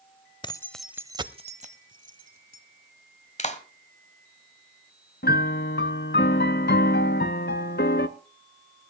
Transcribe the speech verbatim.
(no speech)